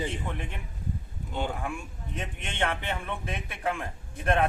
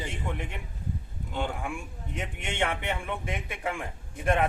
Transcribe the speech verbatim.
ठीक हो, लेकिन और हम ये ये यहाँ पे हम लोग देखते कम है, इधर